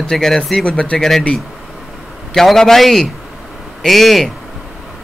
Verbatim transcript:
बच्चे कह रहे हैं सी, कुछ बच्चे कह रहे हैं डी। क्या होगा भाई? ए।